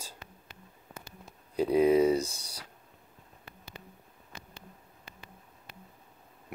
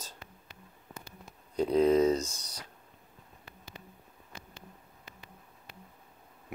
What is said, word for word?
It is